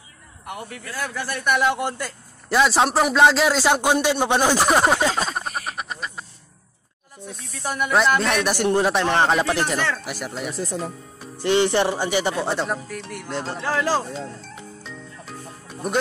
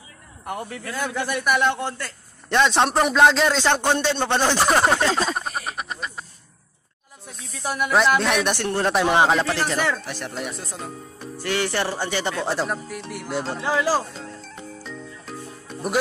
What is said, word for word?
Ako bibili. Eh, kasalita lang ako konti. Yan, sampung vlogger, isang content, mapanood na lang. So, bibitaw na lang right, namin. Behind the scene muna tayo mga kalapatid dyan. No? Ay, Sir Laya. Si Sir Ancheta po, ito. Hello, hello.